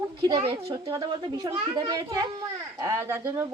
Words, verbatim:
খুব খিদে পেয়েছে, সত্যি কথা বলতে ভীষণ খিদে পেয়েছে, যার জন্য